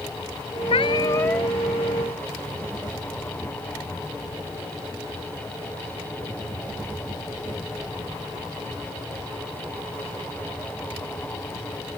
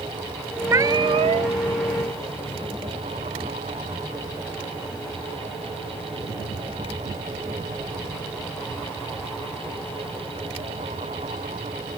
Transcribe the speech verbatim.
(no speech)